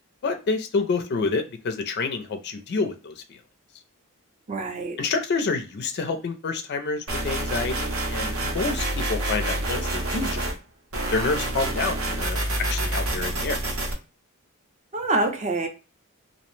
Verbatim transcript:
but they still go through with it because the training helps you deal with those feelings. Right. Instructors are used to helping first timers with anxiety, and most people find that once they do join, their nerves calm down and they're actually out there in the air. Ah, okay.